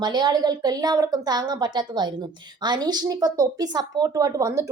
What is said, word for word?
മലയാളികൾക്ക് എല്ലാവർക്കും താങ്ങാൻ പറ്റാത്തതായിരുന്നു. അനീഷിന് ഇപ്പൊ തൊപ്പി സപ്പോർട്ടുമായിട്ട് വന്നിട്ടുണ്ട്.